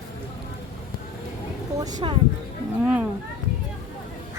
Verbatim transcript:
পোশাক। হুম